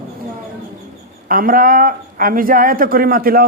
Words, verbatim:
আমরা আমি যে আয়াতে করিমা তিলাওয়াত